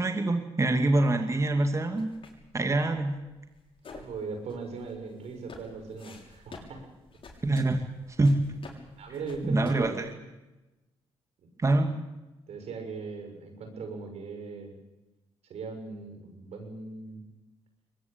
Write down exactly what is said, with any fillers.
equipo, en el equipo de Ronaldinho en el Barcelona. Ahí la ganan. Uy, después me encima de Henry se fue al Barcelona. Claro. No, pero igual te... ¿No? Te decía que encuentro como que sería un buen